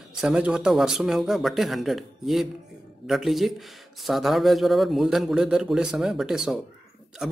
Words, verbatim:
समय जो होता है वर्षों में होगा बटे हंड्रेड, ये रट लीजिए। साधारण ब्याज बराबर मूलधन गुणे दर गुणे समय बटे सौ।